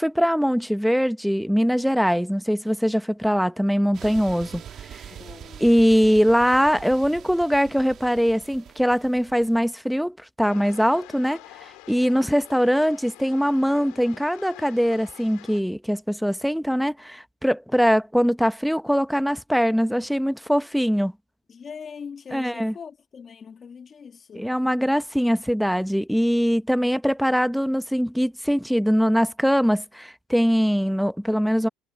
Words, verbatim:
Fui para Monte Verde, Minas Gerais. Não sei se você já foi para lá, também montanhoso. E lá é o único lugar que eu reparei assim, porque lá também faz mais frio, por estar mais alto, né? E nos restaurantes tem uma manta em cada cadeira assim que, que as pessoas sentam, né? Pra, pra quando tá frio, colocar nas pernas. Achei muito fofinho. Gente, eu achei É. fofo também, nunca vi disso. É uma gracinha a cidade. E também é preparado no seguinte sentido: no- nas camas tem, no- pelo menos